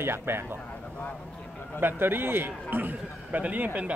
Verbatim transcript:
อยากแบกหรอกแบตเตอรี่แบตเตอรี่มันเป็นแบบ